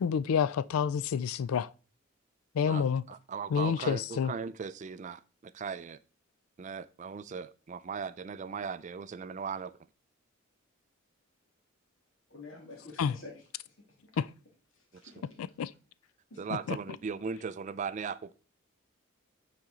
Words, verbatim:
Bibi afa thousand cities bra. Na emo me interest no. interest na na kai na na unse maya de na de maya de unse na me no ala ko. The last time we be on interest on the ba na yakop.